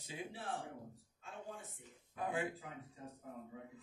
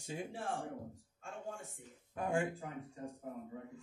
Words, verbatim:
See it? No. I don't want to see it. All right. I'm trying to testify on the record.